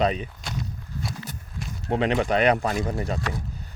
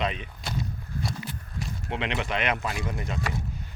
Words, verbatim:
है ये, वो मैंने बताया हम पानी भरने जाते हैं।